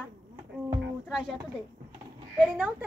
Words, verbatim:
o trajeto dele. Ele não tem